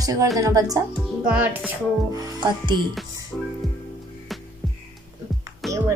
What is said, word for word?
के गर्दैन बच्चा? गर्छु। कति?